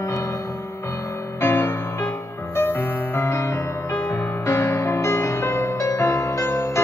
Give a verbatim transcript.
(no speech)